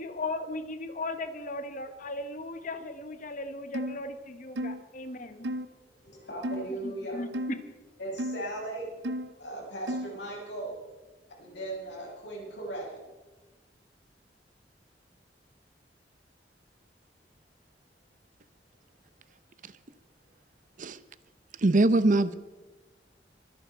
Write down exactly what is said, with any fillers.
You all, we give you all the glory, Lord. Hallelujah, hallelujah, hallelujah. Glory to you, God. Amen. Hallelujah. And Sally, uh, Pastor Michael, and then uh, Queen Correct. Bear with my